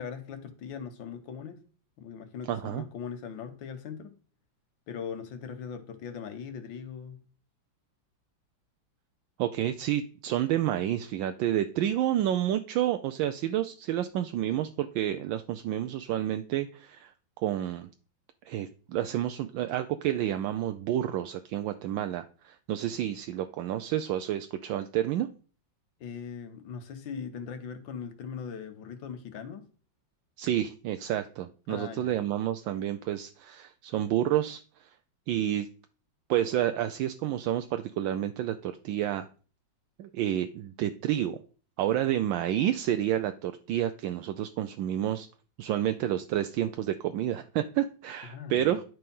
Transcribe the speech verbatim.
La verdad es que las tortillas no son muy comunes, como que imagino que son más Ajá. comunes al norte y al centro, pero no sé si te refieres a tortillas de maíz, de trigo. Ok, sí, son de maíz, fíjate, de trigo no mucho, o sea, sí los, sí las consumimos porque las consumimos usualmente con, eh, hacemos un- algo que le llamamos burros aquí en Guatemala. No sé si, si lo conoces o has escuchado el término. Eh, no sé si tendrá que ver con el término de burritos mexicanos. Sí, exacto. Ah, Nosotros le ya. llamamos también, pues, son burros y pues a- así es como usamos particularmente la tortilla eh, de trigo. Ahora de maíz sería la tortilla que nosotros consumimos usualmente los tres tiempos de comida. Ah, ya. Pero